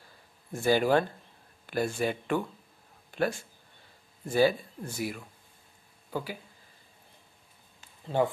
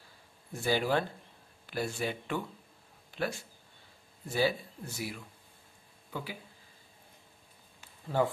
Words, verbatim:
Z one plus Z two plus Z zero. Okay. Now